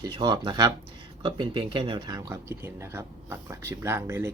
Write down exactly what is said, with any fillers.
จะชอบนะครับก็เป็นเพียงแค่แนวทางความคิดเห็นนะครับปักหลักสิบล่างได้เลข